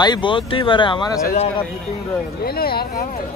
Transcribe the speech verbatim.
भाई बहुत ही बड़ा हमारा साइज का फिटिंग ले लो यार।